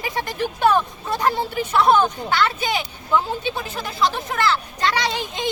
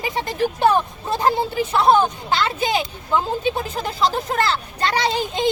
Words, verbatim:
কর্মকাণ্ডের সাথে যুক্ত প্রধানমন্ত্রী সহ তার যে মন্ত্রী পরিষদের সদস্যরা যারা এই এই